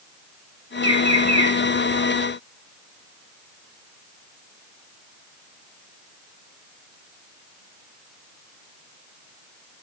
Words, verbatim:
(no speech)